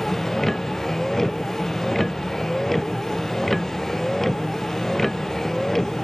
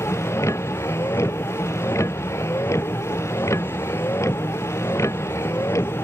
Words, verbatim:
(no speech)